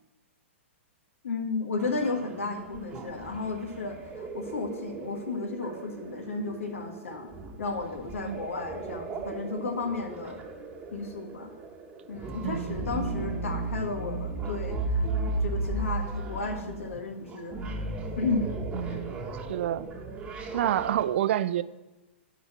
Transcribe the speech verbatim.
嗯，我觉得有很大一部分是，然后就是我父母亲，我父母尤其是我父亲本身就非常想让我留在国外这样子，反正就各方面的因素吧。嗯，确实当时打开了我对这个其他就是国外世界的认知。是的，那我感觉。